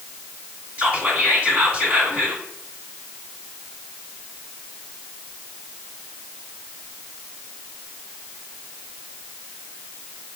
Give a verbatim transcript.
twenty-eight out to oh two.